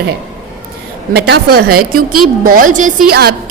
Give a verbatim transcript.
है। मेटाफर है क्योंकि बॉल जैसी आप